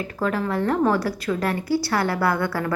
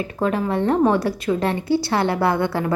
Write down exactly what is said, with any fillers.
పెట్టుకోవడం వల్ల మోదక్ చూడడానికి చాలా బాగా కనబడుతుంది.